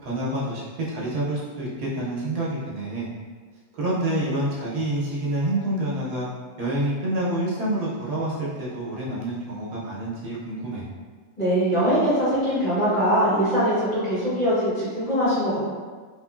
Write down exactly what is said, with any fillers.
변화가 더 쉽게 자리 잡을 수도 있겠다는 생각이 드네. 그런데 이런 자기인식이나 행동 변화가 여행이 끝나고 일상으로 돌아왔을 때도 오래 남는 경우가 많은지 궁금해. 네, 여행에서 생긴 변화가 일상에서도 계속 이어질지 궁금하신 것 같아요.